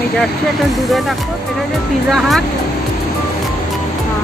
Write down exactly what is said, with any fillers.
যাচ্ছি, একটু দূরে থাকো। এটা হচ্ছে পিৎজা হাট।